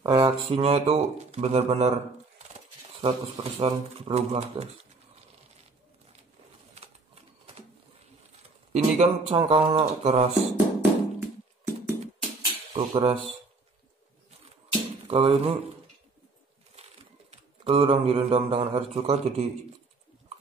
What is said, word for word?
reaksinya itu benar-benar seratus persen berubah guys. Ini kan cangkangnya keras tuh, keras. Kalau ini telur yang direndam dengan air cuka jadi